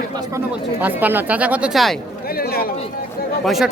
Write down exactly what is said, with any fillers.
পাঁচপান্ন। চাচা কত চাই? পঁয়ষট্টি।